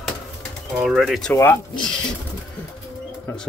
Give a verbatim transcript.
all ready to hatch. That's